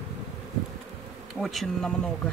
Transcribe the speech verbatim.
Очень намного.